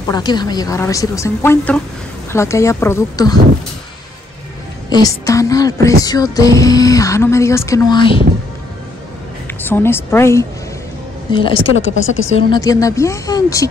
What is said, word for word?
Por aquí déjame llegar a ver si los encuentro. Ojalá que haya productos. Están al precio de... Ah, no me digas que no hay. Son spray. Es que lo que pasa es que estoy en una tienda bien chiquita.